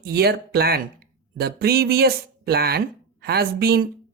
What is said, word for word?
year plan. The previous plan has been